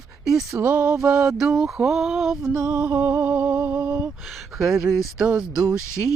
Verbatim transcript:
і слова духовного, Христос душі